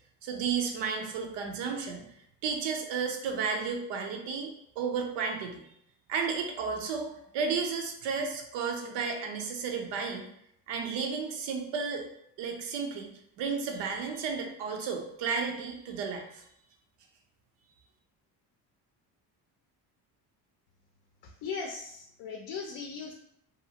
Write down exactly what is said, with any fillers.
So, these mindful consumption teaches us to value quality over quantity, and it also reduces stress caused by unnecessary buying, and living simple like simply brings a balance and also clarity to the life. Yes, reduce reuse